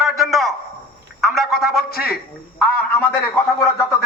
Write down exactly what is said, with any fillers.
জন্য আমরা কথা বলছি, আর আমাদের এই কথাগুলো যত